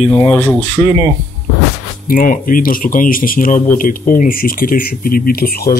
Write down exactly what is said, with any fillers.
И наложил шину, но видно, что конечность не работает полностью, скорее всего перебита сухожилие.